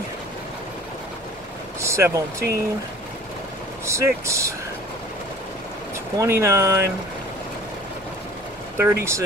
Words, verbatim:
seventeen, six, twenty-nine, thirty-six.